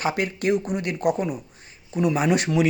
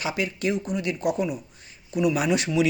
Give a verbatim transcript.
থাপের কেউ কোনো দিন কখনো কোনো মানুষ মনে